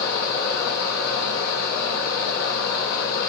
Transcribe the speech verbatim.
(no speech)